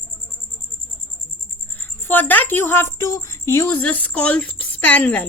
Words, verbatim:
For that you have to use the scald span valve.